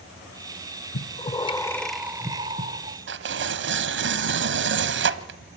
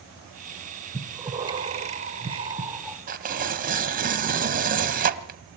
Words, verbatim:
(no speech)